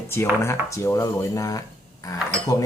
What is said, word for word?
เจียวนะฮะเจียวแล้วโรยหน้าอ่าไอ้พวก